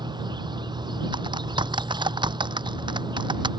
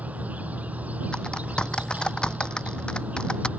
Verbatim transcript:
(no speech)